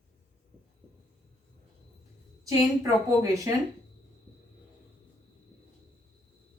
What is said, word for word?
chain propagation,